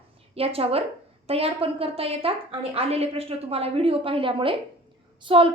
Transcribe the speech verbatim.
याच्यावर तयार पण करता येतात आणि आलेले प्रश्न तुम्हाला व्हिडिओ पाहिल्यामुळे सॉल्व